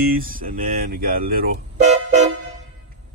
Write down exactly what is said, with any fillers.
And then we got a little